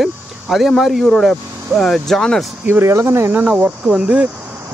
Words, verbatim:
அதே மாதிரி இவரோட ஜானர்ஸ், இவர் எழுதின என்னென்ன ஒர்க் வந்து